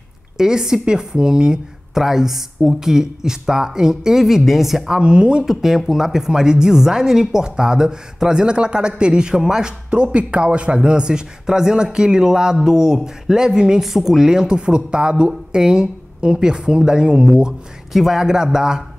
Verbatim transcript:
Esse perfume traz o que está em evidência há muito tempo na perfumaria designer importada, trazendo aquela característica mais tropical às fragrâncias, trazendo aquele lado levemente suculento, frutado em um perfume da linha Humor, que vai agradar